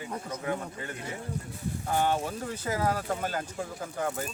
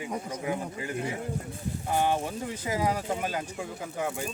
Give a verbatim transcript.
Program ಅಂತ ಹೇಳಿದ್ವಿ. ಒಂದು ವಿಷಯ ನಾನು ತಮ್ಮಲ್ಲಿ ಹಂಚ್ಕೊಳ್ಬೇಕಂತ ಬಯಸ್ತೀನಿ.